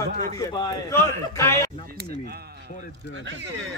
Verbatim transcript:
Goodbye.